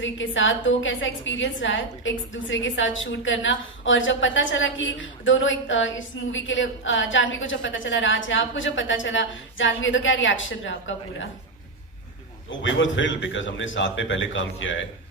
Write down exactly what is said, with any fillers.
के साथ। तो कैसा एक्सपीरियंस रहा है एक दूसरे के साथ शूट करना, और जब पता चला कि दोनों एक, इस मूवी के लिए जानवी को जब पता चला राज है, आपको जब पता चला जानवी है, तो क्या रिएक्शन रहा आपका पूरा? We were thrilled because हमने साथ में पहले काम किया है